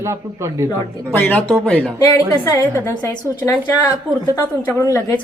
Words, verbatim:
पहिला तो पहिला आणि कसं आहे कदम साहेब सूचनांच्या पूर्तता तुमच्याकडून लगेच